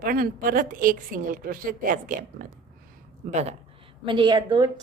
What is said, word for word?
पण परत एक सिंगल क्रोशे त्याच गॅपमध्ये बघा. म्हणजे या दोन